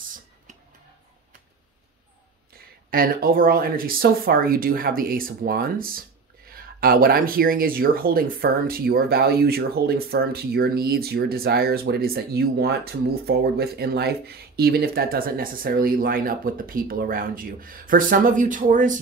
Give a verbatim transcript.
And overall energy, so far you do have the Ace of Wands. Uh, what I'm hearing is you're holding firm to your values, you're holding firm to your needs, your desires, what it is that you want to move forward with in life, even if that doesn't necessarily line up with the people around you. For some of you, Taurus,